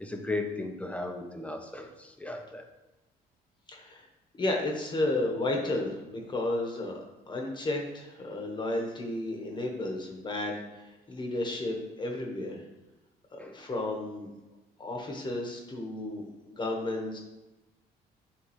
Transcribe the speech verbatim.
It's a great thing to have within ourselves. Yeah, that. Yeah, it's uh, vital because uh, unchecked uh, loyalty enables bad leadership everywhere, uh, from officers to governments